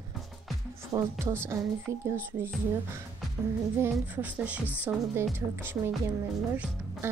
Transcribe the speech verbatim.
photos and videos with you when first she saw the Turkish media members.